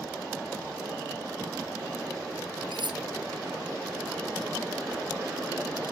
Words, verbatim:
(no speech)